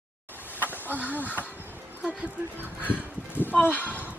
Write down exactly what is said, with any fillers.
아, 아 배불러. 아.